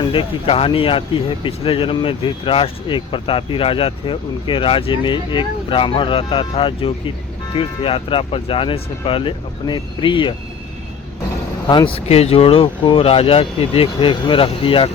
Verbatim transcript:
पांडे की कहानी आती है। पिछले जन्म में धृतराष्ट्र एक प्रतापी राजा थे। उनके राज्य में एक ब्राह्मण रहता था जो कि तीर्थ यात्रा पर जाने से पहले अपने प्रिय हंस के जोड़ों को राजा की देखरेख में रख दिया